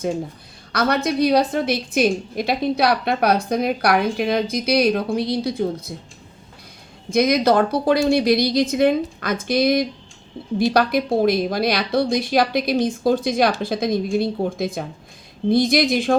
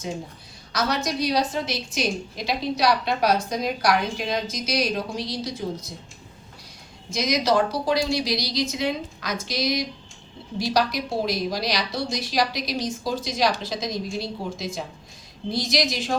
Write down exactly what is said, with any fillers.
না। আমার যে ভিউয়ার্সরা দেখছেন, এটা কিন্তু আপনার পার্সনের কারেন্ট এনার্জিতে এরকমই কিন্তু চলছে। যে যে দর্প করে উনি বেরিয়ে গেছিলেন, আজকে বিপাকে পড়ে মানে এত বেশি আপনাকে মিস করছে যে আপনার সাথে নিবিড়িং করতে চান। নিজে যেসব